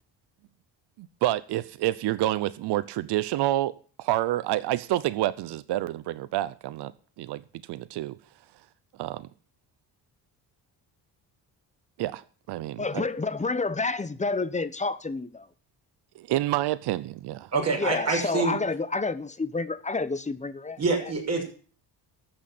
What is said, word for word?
But if if you're going with more traditional horror, I, I still think Weapons is better than Bring Her Back. I'm not like between the two. Um, yeah, I mean, but bring, I, but Bring Her Back is better than Talk to Me, though. In my opinion, yeah. Okay, yeah, I, I so think I gotta go. I gotta go see Bring Her. I gotta go see Bring Her Back. Yeah, it.